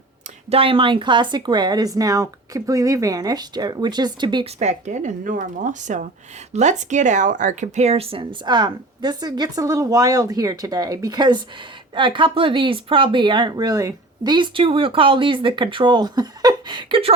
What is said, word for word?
Diamine Classic Red is now completely vanished, which is to be expected and normal. So let's get out our comparisons. Um, this gets a little wild here today because a couple of these probably aren't really, these two, we'll call these the control, control